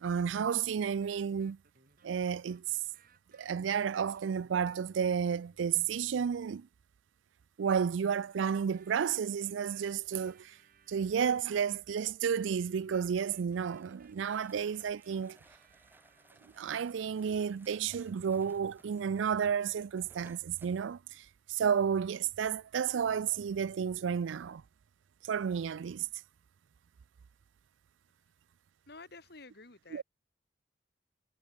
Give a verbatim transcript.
And housing, I mean, uh, it's uh, they are often a part of the decision while you are planning the process. It's not just to to yes, let's let's do this because yes, no, no, no. Nowadays, I think I think it, they should grow in another circumstances, you know. So yes, that's that's how I see the things right now, for me at least. No, I definitely agree with that.